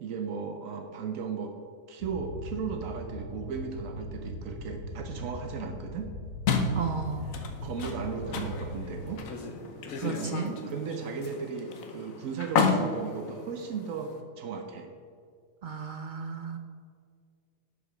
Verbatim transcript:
이게 뭐, 어, 반경 뭐, 킬로, 킬로로 나갈 때도 있고, 오백 미터 나갈 때도 있고, 이렇게 아주 정확하진 않거든? 어. 건물 안으로 들어가면 또 안 되고. 그렇지. 근데 자기네들이 그 군사적으로 보다 훨씬 더 정확해. 아.